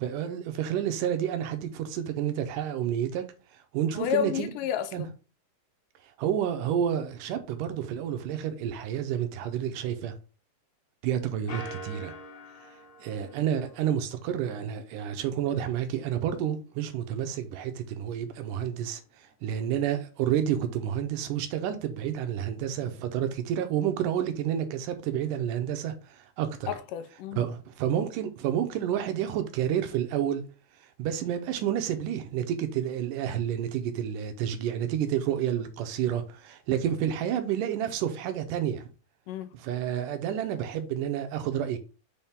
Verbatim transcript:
ف- في خلال السنه دي انا هديك فرصتك ان انت تحقق امنيتك ونشوف وهي النتيجه. امنيته ايه اصلا؟ هو هو شاب برضه في الاول وفي الاخر، الحياه زي ما انت حضرتك شايفه فيها تغيرات كتيره. آه، انا انا مستقر، انا يعني عشان اكون واضح معاكي انا برضو مش متمسك بحته ان هو يبقى مهندس، لان انا اوريدي كنت مهندس واشتغلت بعيد عن الهندسه في فترات كتيره، وممكن اقول لك ان انا كسبت بعيد عن الهندسه اكتر. اكتر. ف- مم. فممكن فممكن الواحد ياخد كارير في الاول بس ما يبقاش مناسب ليه، نتيجة ال- الأهل، نتيجة التشجيع، نتيجة الرؤية القصيرة، لكن في الحياة بيلاقي نفسه في حاجة تانية. مم. فده اللي أنا بحب إن أنا آخد رأيك